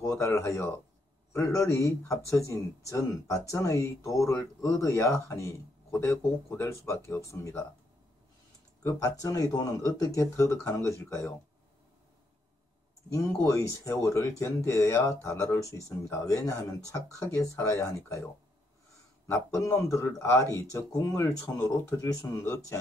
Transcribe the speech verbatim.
도달하여 얼얼이 합쳐진 전 밭전의 도를 얻어야 하니 고되고 고될 수밖에 없습니다. 그 밭전의 도는 어떻게 터득하는 것일까요? 인고의 세월을 견뎌야 다다를 수 있습니다. 왜냐하면 착하게 살아야 하니까요. 나쁜 놈들을 알이 즉 국물촌으로 들일 수는 없지